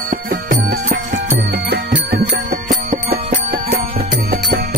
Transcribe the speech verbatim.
(no speech)